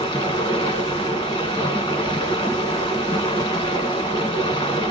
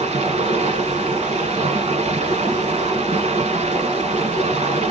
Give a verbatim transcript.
(no speech)